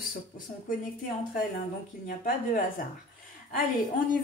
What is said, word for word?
sont connectées entre elles, hein, donc il n'y a pas de hasard. Allez, on y va.